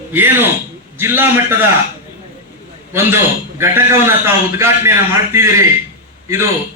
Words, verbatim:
ಏನು ಜಿಲ್ಲಾ ಮಟ್ಟದ ಒಂದು ಘಟಕವನ್ನು ತಾವು ಉದ್ಘಾಟನೆಯನ್ನು ಮಾಡ್ತಿದ್ದೀರಿ, ಇದು